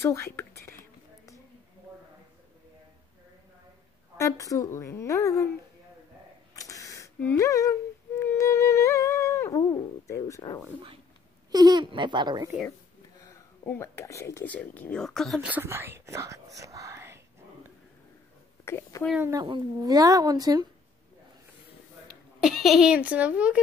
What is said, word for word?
so hyper today. Absolutely none of them. None of them. Oh, those are one of mine. My father right here. Oh my gosh, I guess I would give you a glimpse of my thoughts like. Okay, point on that one. That one's him. And so focus.